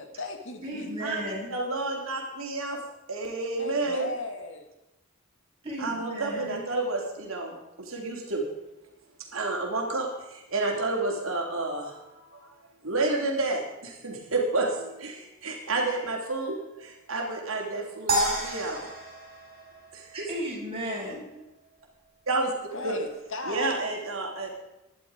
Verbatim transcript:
Thank you. These permits, the Lord knocked me out. Amen. Amen. I woke up and I thought it was, you know, I'm so used to. Uh, I woke up and I thought it was uh, uh, later than that. It was, I did my food. I went, I that food knocked me out. Amen. That was good. Yeah, and, uh, and